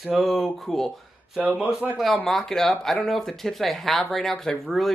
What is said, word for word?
so cool. So most likely I'll mock it up. I don't know if the tips I have right now, because I really